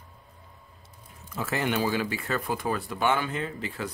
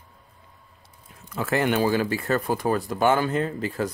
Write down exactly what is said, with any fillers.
Okay, and then we're going to be careful towards the bottom here because